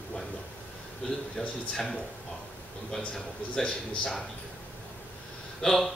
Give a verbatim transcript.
玩弄，就是比较是参谋啊，文官参谋，不是在前面杀敌的。然后